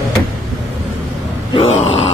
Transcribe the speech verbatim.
(no speech)